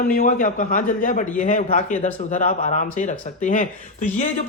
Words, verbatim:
नहीं होगा कि आपका हाथ जल जाए, बट ये है उठा के इधर से उधर आप आराम से रख सकते हैं। तो ये जो